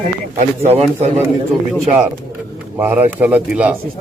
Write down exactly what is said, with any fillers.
आणि चव्हाण साहेबांनी जो विचार महाराष्ट्राला दिला